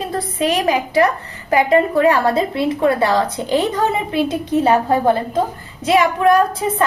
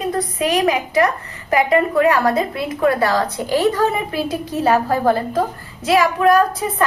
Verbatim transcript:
কিন্তু সেম একটা প্যাটার্ন করে আমাদের প্রিন্ট করে দেওয়া আছে। এই ধরনের প্রিন্টে কি লাভ হয় বলেন তো? যে আপুরা হচ্ছে